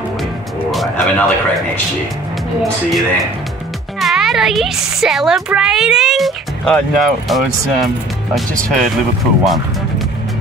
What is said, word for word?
Alright, have another crack next year. Yeah. See you then. Dad, are you celebrating? Oh, no, I was, um, I just heard Liverpool won.